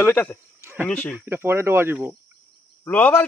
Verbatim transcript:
লইতাছে finishing এটা পরে দেওয়া দিব লোবাল